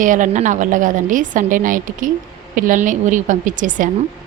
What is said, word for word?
చేయాలన్నా నా వల్ల కాదండి. సండే నైట్కి పిల్లల్ని ఊరికి పంపించేశాను.